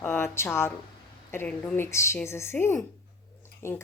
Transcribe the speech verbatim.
చారు రెండు మిక్స్ చేసేసి ఇంకా